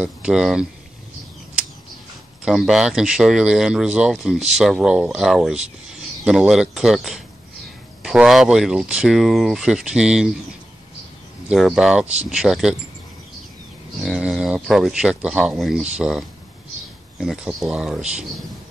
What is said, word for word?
But, um, come back and show you the end result in several hours. I'm going to let it cook probably till two fifteen, thereabouts, and check it. And I'll probably check the hot wings uh, in a couple hours.